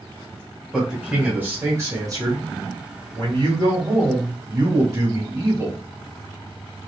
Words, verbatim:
But the king of the snakes answered, "When you go home, you will do me evil.